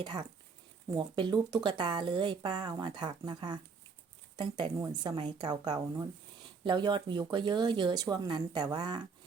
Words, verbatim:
ถักหมวกเป็นรูปตุ๊กตาเลยป้าเอามาถักนะคะตั้งแต่นู่นสมัยเก่าๆนู่นแล้วยอดวิวก็เยอะๆช่วงนั้นแต่ว่า